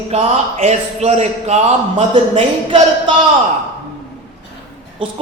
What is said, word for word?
का ऐश्वर्य का मद नहीं करता।